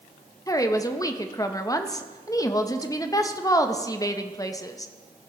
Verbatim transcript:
Harry was a week at Cromer once, and he holds it to be the best of all the sea-bathing places.